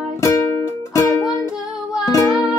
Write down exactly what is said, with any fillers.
(no speech)